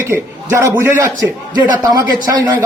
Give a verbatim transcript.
যারা বুঝে যাচ্ছে যে এটা তামাকের ছাই নয়